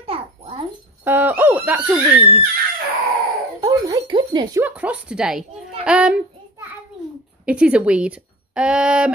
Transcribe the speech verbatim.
That one. Uh, oh, that's a weed. Oh my goodness, you are cross today. Is that, um, is that a weed? It is a weed. Um.